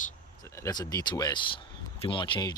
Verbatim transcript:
That's a D two S. If you want to change